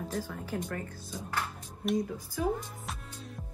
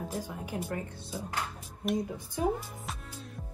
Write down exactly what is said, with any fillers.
This one I can break, so I need those two.